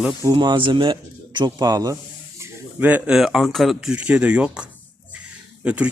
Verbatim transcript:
Bu malzeme çok pahalı ve e, Ankara Türkiye'de yok. E, Türkiye